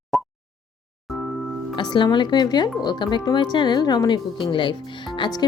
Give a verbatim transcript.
আসসালামু আলাইকুম everyone, welcome back to my channel রমণীর কুকিং লাইফ। আজকের